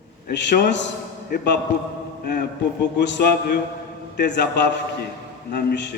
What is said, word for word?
chance et bah pour pour pour tes abafki na miche.